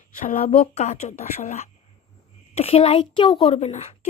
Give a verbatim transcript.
শালা বোকা চোদা শালা, তো খেলাই কেউ করবে না।